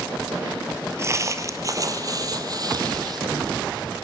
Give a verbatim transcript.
(no speech)